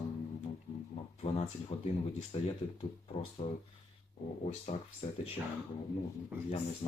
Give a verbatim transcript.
там дванадцять годин ви дістаєте, тут просто ось так все тече. Ну, я не знаю.